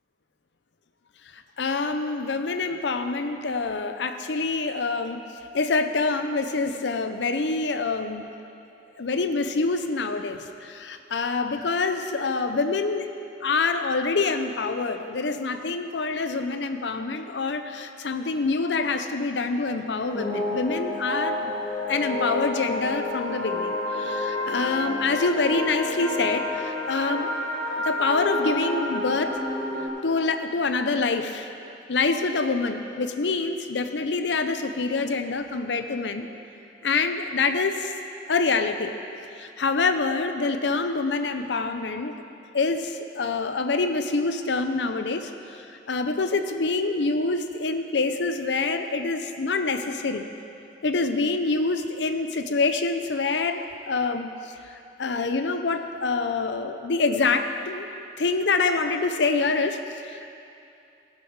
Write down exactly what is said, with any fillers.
Um, women empowerment uh, actually um, is a term which is uh, very um, very misused nowadays, uh, because uh, women are already empowered. There is nothing called as women empowerment or something new that has to be done to empower women. Women are an empowered gender from the beginning. Um, as you very nicely said, um, the power of giving birth to, li- to another life lies with a woman, which means definitely they are the superior gender compared to men, and that is a reality. However, the term women empowerment is uh, a very misused term nowadays, uh, because it's being used in places where it is not necessary. It is being used in situations where, um, uh, you know what, uh, the exact thing that I wanted to say here is